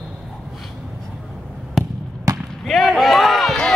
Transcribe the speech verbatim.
Bien.